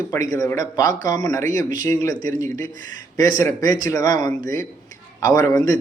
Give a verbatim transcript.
படிக்கிறத விட பார்க்காம நிறைய விஷயங்களை தெரிஞ்சுக்கிட்டு பேசுகிற பேச்சில் தான் வந்து அவரை வந்து